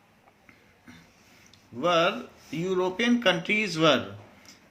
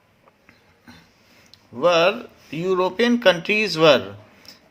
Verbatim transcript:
were European countries were